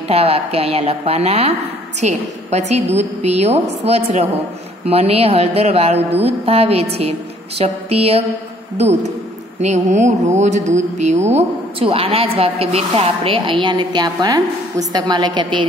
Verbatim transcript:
મીઠા વાક્ય અહીંયા લખવાના છે। પછી દૂધ પીઓ સ્વચ્છ રહો। મને હળદર વાળું દૂધ ભાવે છે। શક્તિય દૂધ ને હું રોજ દૂધ પીવું છું। આના જ વાક્ય બેઠા આપણે અહીંયા ને ત્યાં પણ પુસ્તકમાં લખ્યા તે